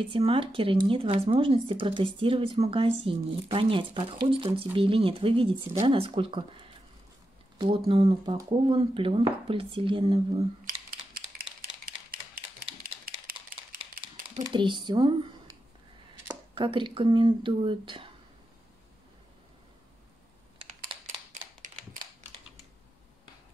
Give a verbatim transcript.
Эти маркеры нет возможности протестировать в магазине и понять, подходит он тебе или нет. Вы видите, да, насколько плотно он упакован, пленку полиэтиленовую. Потрясем, как рекомендуют.